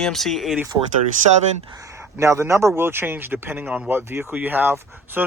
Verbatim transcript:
C M C eighty-four thirty-seven. Now, the number will change depending on what vehicle you have. So